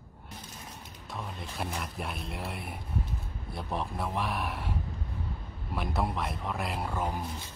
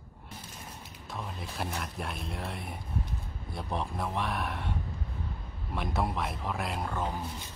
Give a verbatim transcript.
ท่อเหล็กขนาดใหญ่เลยอย่าบอกนะว่ามันต้องไหวเพราะแรงลม